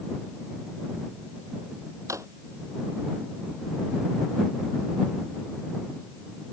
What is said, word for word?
(no speech)